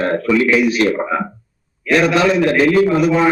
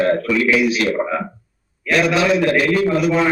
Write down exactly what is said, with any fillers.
சொல்லி கைது செய்யப்பட்டார். ஏறத்தாழ இந்த டெல்லி மதுபான